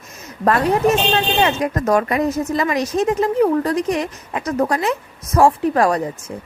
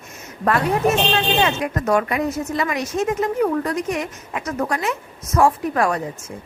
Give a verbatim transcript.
Baguiati AC মার্কেটে আজকে একটা দরকারে এসেছিলাম, আর এসেই দেখলাম কি উল্টো দিকে একটা দোকানে সফটি পাওয়া যাচ্ছে।